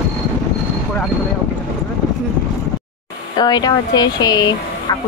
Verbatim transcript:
তো এটা হচ্ছে সেই